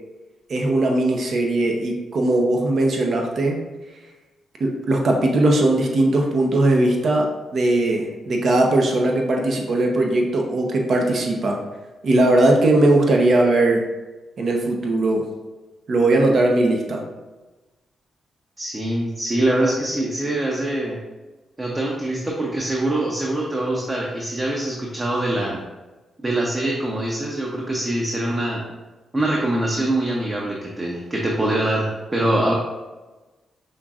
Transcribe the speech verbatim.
es una miniserie y como vos mencionaste, los capítulos son distintos puntos de vista de, de cada persona que participó en el proyecto o que participa. Y la verdad que me gustaría ver en el futuro. Lo voy a anotar en mi lista. Sí, sí, la verdad es que sí, sí deberías de, de anotar en tu lista porque seguro, seguro te va a gustar. Y si ya habías escuchado de la, de la serie, como dices, yo creo que sí será una, una recomendación muy amigable que te, que te podría dar. Pero